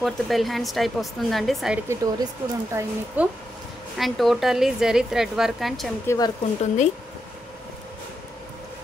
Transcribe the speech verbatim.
Fourth bell hands type వస్తుందండి. సైడ్కి డోరీస్ కూడా ఉంటాయి మీకు. And totally zari thread work and చమ్కీ work ఉంటుంది.